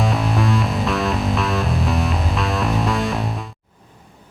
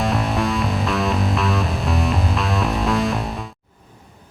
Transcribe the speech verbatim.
(no speech)